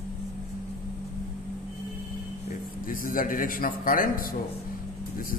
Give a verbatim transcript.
If this is the direction of current, so this is